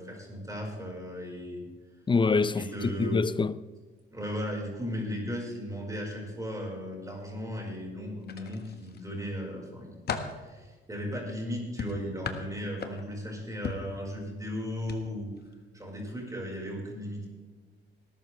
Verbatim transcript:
faire son taf, heu et Ouais, ils s'en et foutaient de tes que gosses, quoi. ouais, voilà et du coup, mais les gosses, ils demandaient à chaque fois, heu, de l'argent et l'oncle de mon oncle, il donnait, heu, enfin, il il y avait pas de limite, tu vois? Il leur donnait, heu, enfin, ils voulaient s'acheter, heu, un jeu vidéo ou genre des trucs, heu, il y avait aucune limite.